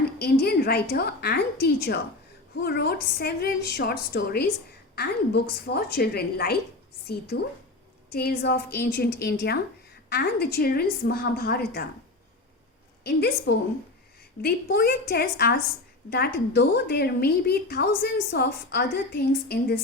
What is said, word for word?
an Indian writer and teacher who wrote several short stories and books for children like Situ, Tales of Ancient India, and the children's Mahabharata. In this poem, the poet tells us that though there may be thousands of other things in this